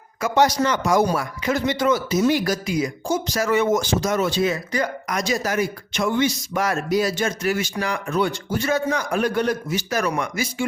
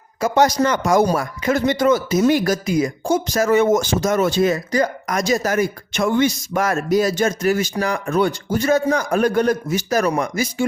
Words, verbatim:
કપાસના ભાવમાં ખેડૂત મિત્રો ધીમી ગતિએ ખૂબ સારો એવો સુધારો છે તે આજે તારીખ છવ્વીસ બાર બે હજાર ત્રેવીસના રોજ ગુજરાતના અલગ અલગ વિસ્તારોમાં વીસ કિલો